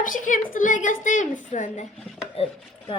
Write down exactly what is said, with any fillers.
Bir şey hamsterlığı gösterir misin anne? Evet.